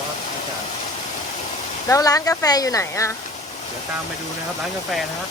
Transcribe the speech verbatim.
แล้วร้านกาแฟอยู่ไหนอ่ะเดี๋ยวตามไปดูนะครับร้านกาแฟนะฮะ